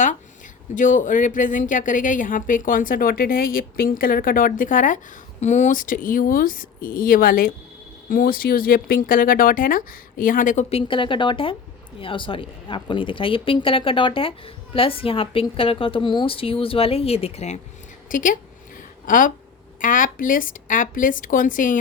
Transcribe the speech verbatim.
का जो रिप्रेजेंट क्या करेगा, यहाँ पे कौन सा डॉटेड है, ये पिंक कलर का डॉट दिखा रहा है, मोस्ट यूज़, ये वाले मोस्ट यूज़, ये पिंक कलर का डॉट है ना, यहाँ देखो पिंक कलर का डॉट है, सॉरी आपको नहीं दिखा, ये पिंक कलर का डॉट है प्लस यहाँ पिंक कलर का, तो मोस्ट यूज़ वाले ये दिख रहे हैं, ठीक है। अब ऐप लिस्ट, ऐप लिस्ट कौन से हैं